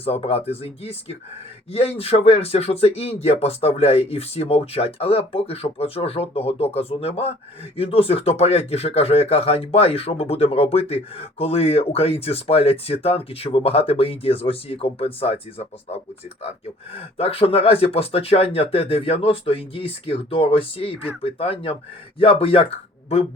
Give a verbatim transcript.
забрати з індійських. Є інша версія, що це Індія поставляє і всі мовчать, але поки що про це жодного доказу нема. Індуси, хто порядніше, каже, яка ганьба, і що ми будемо робити, коли українці спалять ці танки, чи вимагатиме Індія з Росії компенсації за поставку цих танків. Так що наразі постачання Т дев'яносто індійських до Росії під питанням. Я би як би